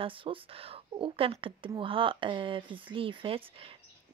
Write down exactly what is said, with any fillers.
لاصوص وكنقدموها في الزليفات